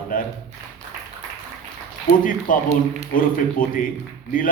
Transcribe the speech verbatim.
পতিত পাবন ওরফে পতি নীলা